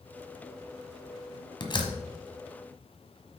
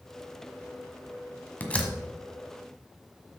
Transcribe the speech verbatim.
(no speech)